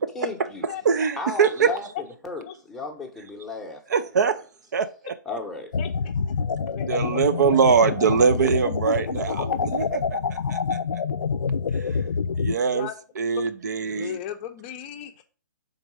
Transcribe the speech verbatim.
Keep you. I laugh and hurts. Y'all making me laugh. All right. Deliver, Lord. Deliver him right now. Yes, indeed. Deliver me.